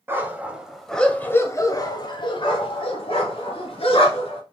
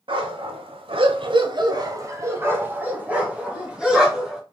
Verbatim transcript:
(no speech)